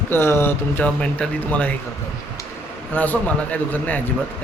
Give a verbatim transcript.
तुमच्या मेंटली तुम्हाला हे करतात. आणि असं मला काही दुखत नाही अजिबात.